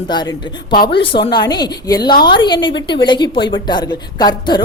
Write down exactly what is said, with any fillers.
என்று பவுல் சொன்னானே, எல்லாரும் என்னை விட்டு விலகி போய்விட்டார்கள், கர்த்தரோ